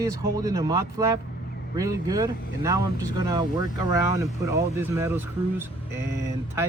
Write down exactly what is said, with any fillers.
is holding the mud flap really good, and now I'm just gonna work around and put all these metal screws and tighten